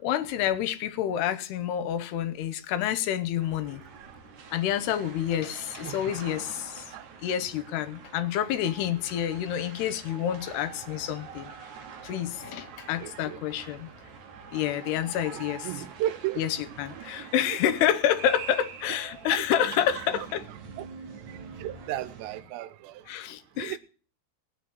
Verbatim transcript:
One thing I wish people would ask me more often is, can I send you money? And the answer will be yes. It's always yes. Yes, you can. I'm dropping a hint here, you know, in case you want to ask me something. Please ask that question. Yeah, the answer is yes. Yes, you can. That's nice. That's nice.